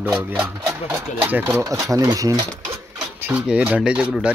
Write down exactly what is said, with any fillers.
हो गया चेक करो अच्छा नहीं मशीन ठीक है ये डंडे जो